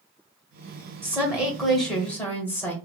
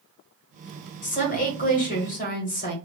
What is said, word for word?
Some eight glaciers are in sight.